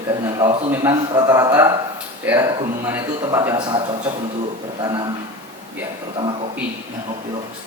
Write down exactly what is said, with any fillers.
Dengan Laos itu memang rata-rata daerah pegunungan itu tempat yang sangat cocok untuk bertanam, ya terutama kopi, ya kopi robusta.